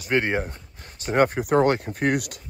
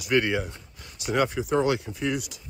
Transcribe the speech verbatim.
video. So now if you're thoroughly confused,